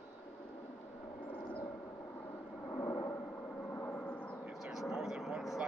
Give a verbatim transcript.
If there's more than one flag